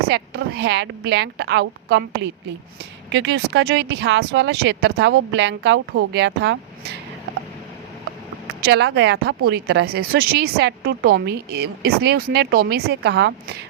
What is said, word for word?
Sector had blanked out completely, क्योंकि उसका जो इतिहास वाला क्षेत्र था वो ब्लैंक आउट हो गया था, चला गया था पूरी तरह से। So she said to Tommy, इसलिए उसने टॉमी से कहा